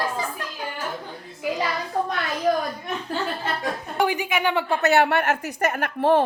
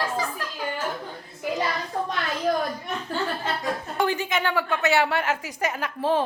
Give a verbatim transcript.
Kailangan kumayod. Hindi ka na magpapayaman, artista, anak mo.